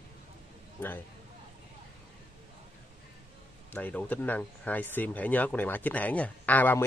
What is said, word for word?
Này, đầy đủ tính năng, hai sim thẻ nhớ, con này mã chính hãng nha, A ba mươi